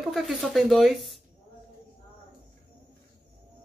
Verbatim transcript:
Por que aqui só tem dois?